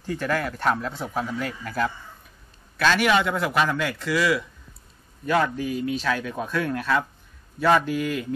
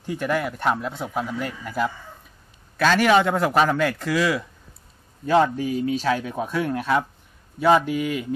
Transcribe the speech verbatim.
ที่จะได้ไปทำและประสบความสำเร็จนะครับการที่เราจะประสบความสำเร็จคือยอดดีมีชัยไปกว่าครึ่งนะครับยอดดี